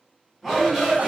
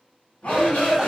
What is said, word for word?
Hold up.